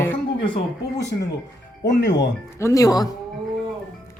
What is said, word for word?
한국에서 뽑으시는 거 only one. only one.